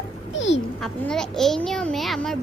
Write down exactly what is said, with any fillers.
তিন। আপনারা এই নিয়মে আমার